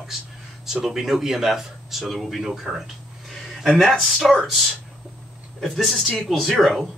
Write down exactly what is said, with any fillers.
So there'll be no E M F, so there will be no current. And that starts, if this is t equals zero,